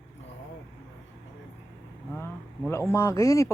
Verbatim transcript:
Oo. Ah, mula umaga yun eh.